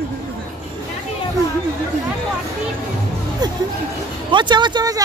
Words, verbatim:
Watch out, watch out, watch out.